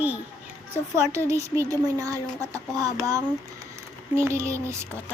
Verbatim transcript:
So for today's video, may nahalongkat ako habang nililinis ko.